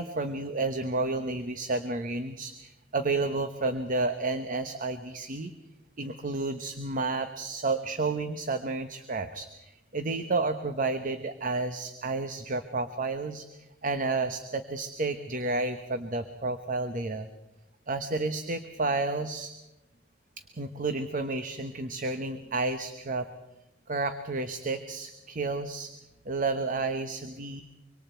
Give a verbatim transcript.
from U S and Royal Navy submarines available from the N S I D C includes maps so- showing submarine wrecks. The data are provided as ice drop profiles and a statistic derived from the profile data. Uh, statistic files include information concerning ice drop characteristics, kills, level ice,